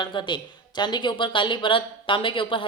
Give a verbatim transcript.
धारण करते। चांदी के ऊपर काली परत, तांबे के ऊपर